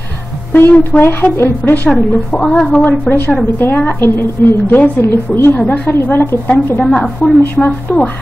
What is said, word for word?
بوينت واحد البريشر اللي فوقها هو البريشر بتاع الجاز اللي فوقيها ده. خلي بالك التانك ده مقفول مش مفتوح،